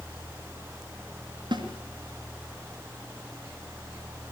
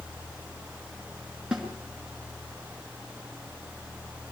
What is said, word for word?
(no speech)